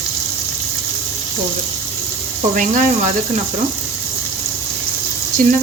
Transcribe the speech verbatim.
இப்போ வெங்காயம் வதக்குன அப்புறம் சின்னதாக